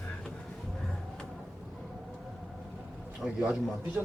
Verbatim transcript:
아, 이 아줌마 삐졌